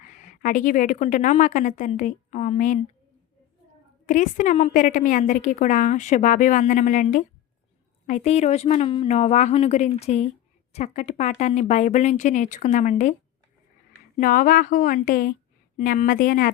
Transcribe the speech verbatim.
అడిగి వేడుకుంటున్నాం మా కన్న తండ్రి, ఆమేన్. క్రీస్తు నామం పేరట మీ అందరికీ కూడా శుభాభివందనములండి. అయితే ఈరోజు మనం నోవాహును గురించి చక్కటి పాఠాన్ని బైబిల్ నుంచి నేర్చుకుందామండి. నోవాహు అంటే నెమ్మది అని